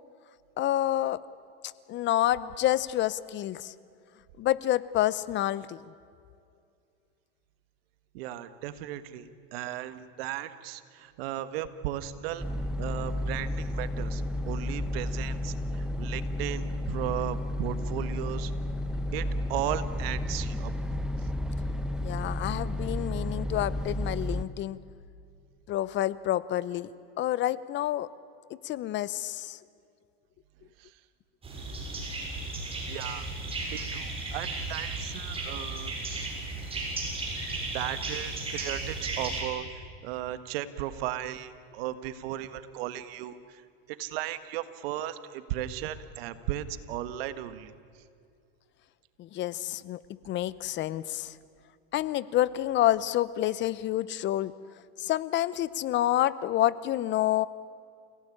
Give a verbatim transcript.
Uh, Not just your skills, but your personality. Yeah, definitely. And that's uh, where personal uh, branding matters. Only presence, LinkedIn, pro- portfolios, it all adds up. Yeah, I have been meaning to update my LinkedIn profile properly. Uh, right now, it's a mess. Yeah, me too. And that's uh, that uh, creatives offer uh, check profile or before even calling you. It's like your first impression happens online only. Yes, m- it makes sense. And networking also plays a huge role. Sometimes it's not what you know.